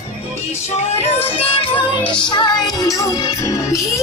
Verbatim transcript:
इशारों ने भरसाए लो।